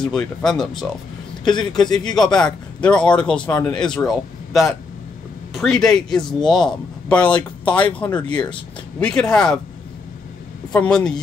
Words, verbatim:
ability to defend themselves. Because if, because if you go back, there are articles found in Israel that predate Islam by like five hundred years. We could have, from when the